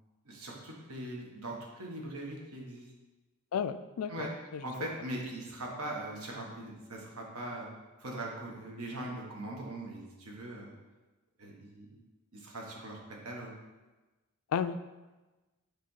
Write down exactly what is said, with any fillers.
Sur toutes les dans toutes les librairies qui existent. Ah ouais, Ouais, d'accord, ça je en savais fait, pas. mais qui sera pas, heu, sur un p ça sera pas, heu, faudra que les gens ils le commanderont, mais si tu veux, heu heu, il il sera sur leur catalogue. Ah oui.